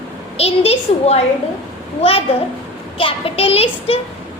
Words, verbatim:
In this world, whether capitalist